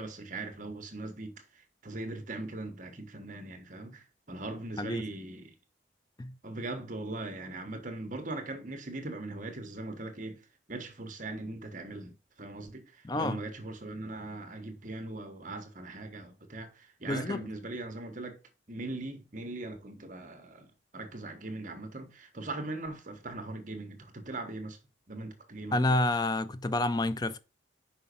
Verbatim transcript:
بس مش عارف لو بص الناس دي انت ازاي قدرت تعمل كده، انت اكيد فنان يعني فاهم. فالحوار بالنسبه حبيبي. لي بجد والله يعني عامة برضو انا كان نفسي دي تبقى من هواياتي، بس زي ما قلت لك ايه ما جاتش فرصة يعني ان انت تعملها، فاهم قصدي؟ لو ما اه، جاتش فرصة ان انا اجيب بيانو او اعزف على حاجة او بتاع. يعني انا كان بالظبط. بالنسبة لي انا زي ما قلت لك مينلي مينلي انا كنت ب- بركز على الجيمنج عامة. طب صاحب مننا فتحنا حوار الجيمنج، انت كنت بتلعب ايه مثلا؟ ده ما انت كنت جيمر وكده. انا كنت بلعب ماينكرافت.